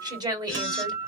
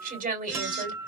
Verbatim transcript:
she gently answered.